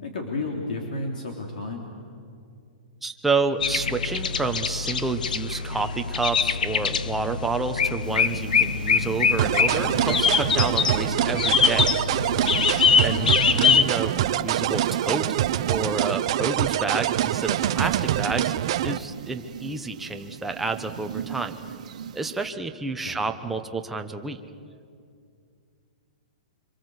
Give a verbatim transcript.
make a real difference over time? So, switching from single use coffee cups or water bottles to ones you can use over and over helps cut down on waste every day. And using a reusable tote or a produce bag instead of plastic bags is an easy change that adds up over time, especially if you shop multiple times a week.